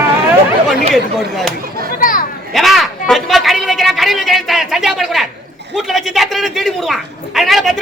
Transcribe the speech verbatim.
ஒண்ணு கேட்டு போடுறாரு ஏமா அது மாதிரி கடையில வைக்கிறா கடையில சந்தேகப்படக்கூடாது வீட்டுல வச்சு தேத்திரன்னு தேடி மூடுவான் அதனால